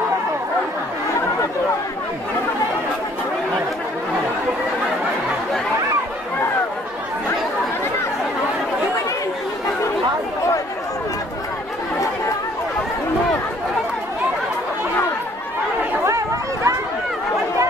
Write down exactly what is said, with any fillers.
What are you doing?